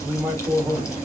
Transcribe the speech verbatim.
We might go home.